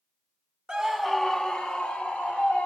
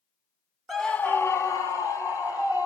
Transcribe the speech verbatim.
(no speech)